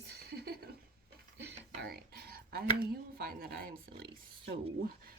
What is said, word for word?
All right, I know you will find that I am silly, so